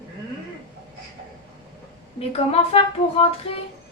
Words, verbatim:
Mais comment faire pour rentrer ?